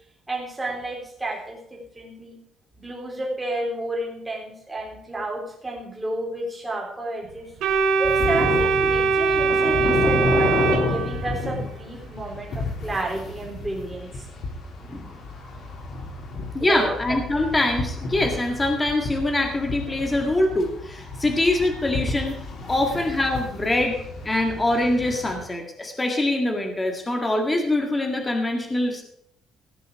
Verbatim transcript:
And sunlight scatters differently. Blues appear more intense, and clouds can glow with sharper edges. It's as if nature hits a reset button, giving us a brief moment of clarity and brilliance. Yeah, and sometimes, yes, and sometimes human activity plays a role too. Cities with pollution often have red and oranges sunsets, especially in the winter. It's not always beautiful in the conventional